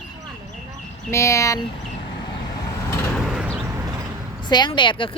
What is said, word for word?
แมนแสงแดดก็คือ